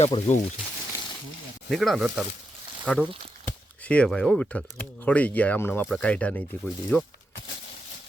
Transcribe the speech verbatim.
આપણે જોવું છે નીકળ્યા ને રતારું કાઢો તો છે ભાઈ હો વિઠ્ઠલ ખડી ગયા આમને આપણે કાઢ્યા નહીં કોઈ દી જો